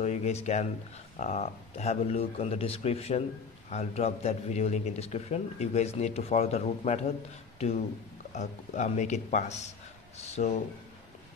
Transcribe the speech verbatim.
So you guys can uh, have a look on the description. I'll drop that video link in description. You guys need to follow the root method to uh, uh, make it pass. So